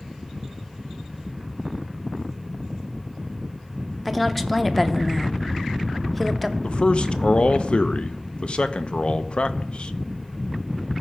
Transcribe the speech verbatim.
I cannot explain it better than that. He looked up. The first are all theory, the second are all practice.